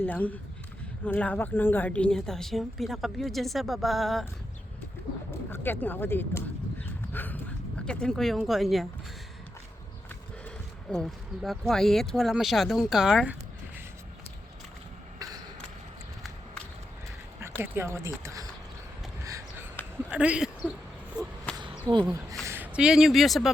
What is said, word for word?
lang. Ang lawak ng garden niya. Tapos yung pinaka-view dyan sa baba. Akyat nga ako dito. Akyatin ko yung kuha niya. Oh, diba? Quiet. Wala masyadong car. Akyat nga ako dito. Oh. So yan yung view sa baba.